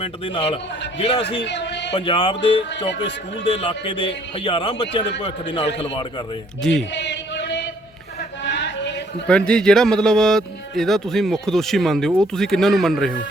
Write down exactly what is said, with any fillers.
Minute ਦੇ ਨਾਲ ਜਿਹੜਾ ਅਸੀਂ ਪੰਜਾਬ ਦੇ ਚੌਕੇ ਸਕੂਲ ਦੇ ਇਲਾਕੇ ਦੇ ਹਜ਼ਾਰਾਂ ਬੱਚਿਆਂ ਦੇ ਭਵਿੱਖ ਦੇ ਨਾਲ ਖਿਲਵਾੜ ਕਰ ਰਹੇ ਹਾਂ ਜੀ। ਭੈਣ ਜੀ ਜਿਹੜਾ ਮਤਲਬ ਇਹਦਾ ਤੁਸੀਂ ਮੁੱਖ ਦੋਸ਼ੀ ਮੰਨਦੇ ਹੋ ਉਹ ਤੁਸੀਂ ਕਿੰਨਾਂ ਨੂੰ ਮੰਨ ਰਹੇ ਹੋ?